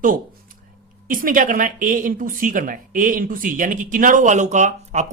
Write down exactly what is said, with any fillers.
तो इसमें क्या करना है, ए इंटू सी करना है, ए इंटू सी, यानी कि किनारों वालों का आपको